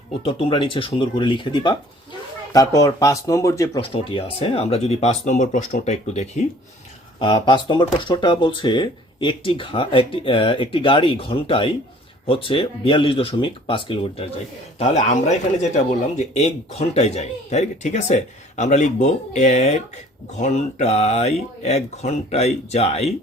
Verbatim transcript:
উত্তর তোমরা নিচে সুন্দর করে লিখে দিবা। তারপর পাঁচ নম্বর যে প্রশ্নটি আছে, আমরা যদি পাঁচ নম্বর প্রশ্নটা একটু দেখি। পাঁচ নম্বর প্রশ্নটা বলছে একটি একটি একটি গাড়ি ঘন্টায় হচ্ছে বিয়াল্লিশ দশমিক পাঁচ কিলোমিটার যায়। তাহলে আমরা এখানে যেটা বললাম যে এক ঘন্টায় যায়, তাই ঠিক আছে। আমরা লিখবো এক ঘন্টায় এক ঘন্টায় যায়